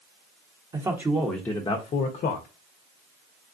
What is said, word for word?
I thought you always did about four o'clock.